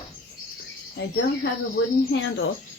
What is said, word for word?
I don't have a wooden handle,